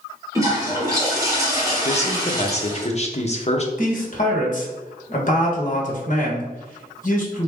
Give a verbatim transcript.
This is the message which these first... These pirates, a bad lot of men, used to